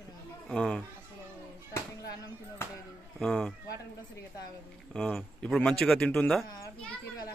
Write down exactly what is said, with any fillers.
ఇప్పుడు మంచిగా తింటుందా?